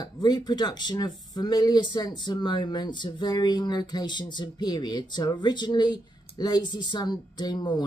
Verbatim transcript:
reproduction of familiar scents and moments of varying locations and periods. So originally Lazy Sunday Morning.